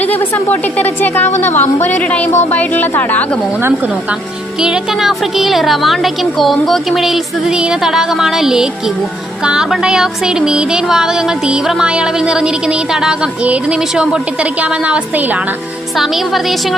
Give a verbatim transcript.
ഒരു ദിവസം പൊട്ടിത്തെറിച്ചേക്കാവുന്ന വമ്പനൊരു ടൈം ബോംബായിട്ടുള്ള തടാകമോ നമുക്ക് നോക്കാം. കിഴക്കൻ ആഫ്രിക്കയിൽ റവാണ്ടയ്ക്കും കോങ്കോയ്ക്കും ഇടയിൽ സ്ഥിതി ചെയ്യുന്ന തടാകമാണ് ലേക്ക് Kivu. Carbon dye oxide, methane വാതകങ്ങൾ തീവ്രമായ അളവിൽ നിറഞ്ഞിരിക്കുന്ന ഈ തടാകം ഏതു നിമിഷവും പൊട്ടിത്തെറിക്കാമെന്ന അവസ്ഥയിലാണ്. സമീപ പ്രദേശങ്ങൾ